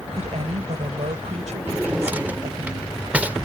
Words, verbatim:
Could any but a low creature be conceived of?